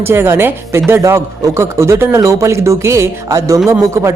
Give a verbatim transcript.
చేయగానే పెద్ద డాగ్ ఒక ఉదటన లోపలికి దూకి ఆ దొంగ ముక్కు